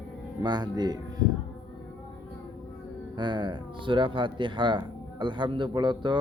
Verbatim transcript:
মাহদি। হ্যাঁ, সূরা ফাতিহা। আলহামদু পড়ো তো।